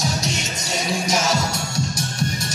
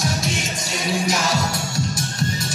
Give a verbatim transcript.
(no speech)